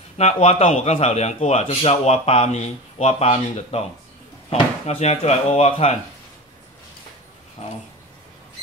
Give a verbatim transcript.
那挖洞我刚才有量过了，就是要挖八米，挖八米的洞。好，那现在就来挖挖看。好。